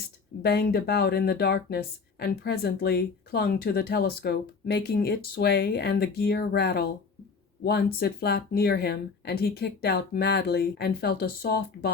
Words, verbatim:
banged about in the darkness, and presently clung to the telescope, making it sway and the gear rattle. Once it flapped near him, and he kicked out madly and felt a soft body